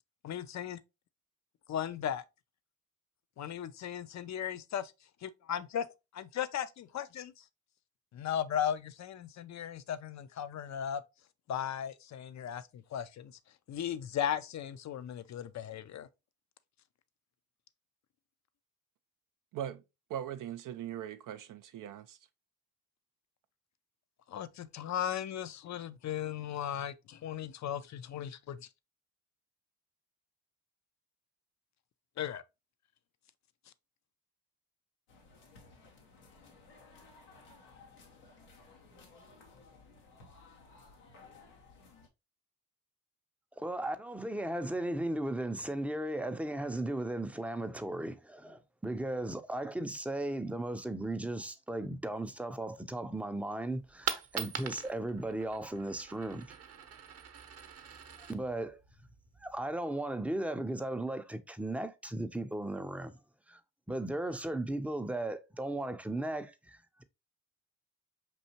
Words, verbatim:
when he would say Glenn Beck, when he would say incendiary stuff, he, I'm just I'm just asking questions. No, bro, you're saying incendiary stuff and then covering it up by saying you're asking questions. The exact same sort of manipulative behavior. What what were the incendiary questions he asked? Oh, at the time, this would have been like twenty twelve through twenty fourteen. Okay. Well, I don't think it has anything to do with incendiary. I think it has to do with inflammatory. Because I could say the most egregious, like, dumb stuff off the top of my mind and piss everybody off in this room. But I don't want to do that because I would like to connect to the people in the room. But there are certain people that don't want to connect